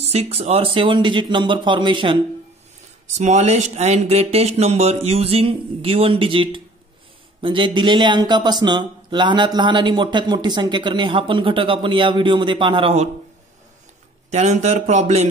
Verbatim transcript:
six or seven digit number formation, smallest and greatest number using given digit, म्हणजे दिलेल्या अंकापासून लहानात लहान आणि मोठ्यात मोठी संख्या करणे हा पण घटक आपण या व्हिडिओमध्ये पाहणार आहोत. त्यानंतर प्रॉब्लेम